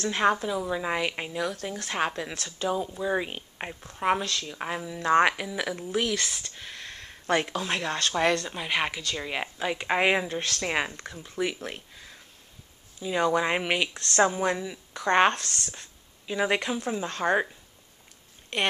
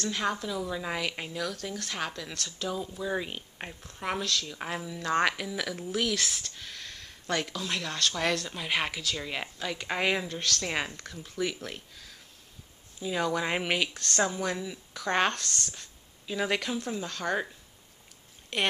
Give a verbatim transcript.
doesn't happen overnight. I know things happen, so don't worry. I promise you, I'm not in the least like, oh my gosh, why isn't my package here yet? Like, I understand completely. You know, when I make someone crafts, you know, they come from the heart, and